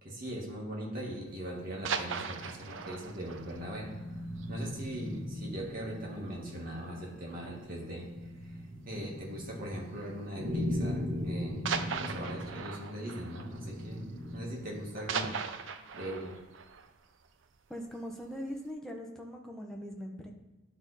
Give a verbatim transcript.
que sí es muy bonita y, y valdría la pena hacer de volverla a ver. No sé si, si ya que ahorita nos mencionabas el tema del tres D, eh, ¿te gusta por ejemplo alguna de Pixar? Eh, pues de Disney, ¿no? No sé, qué, no sé si te gusta alguna de... Pues como son de Disney ya los tomo como la misma empresa.